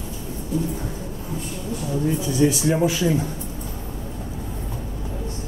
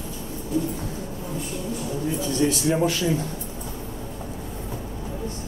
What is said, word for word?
Видите, здесь для машин